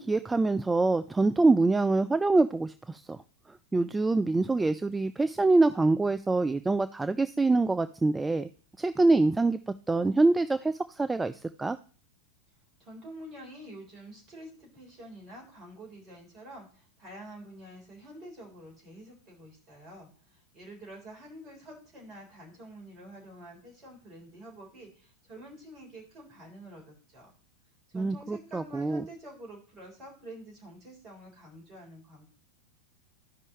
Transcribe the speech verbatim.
기획하면서 전통 문양을 활용해 보고 싶었어. 요즘 민속 예술이 패션이나 광고에서 예전과 다르게 쓰이는 것 같은데, 최근에 인상 깊었던 현대적 해석 사례가 있을까? 전통 문양이 요즘 스트리트 패션이나 광고 디자인처럼 다양한 분야에서 현대적으로 재해석되고 있어요. 예를 들어서 한글 서체나 단청 무늬를 활용한 패션 브랜드 협업이 젊은 층에게 큰 반응을 얻었죠. 음, 전통 색감을 그렇더라고. 현대적으로 풀어서 브랜드 정체성을 강조하는 광고.